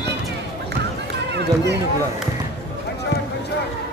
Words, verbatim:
जल्दी निकला।